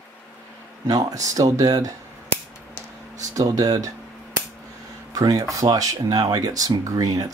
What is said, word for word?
No, it's still dead. Still dead. Pruning it flush, and now I get some green. It's